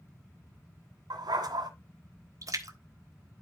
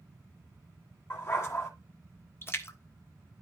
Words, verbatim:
(no speech)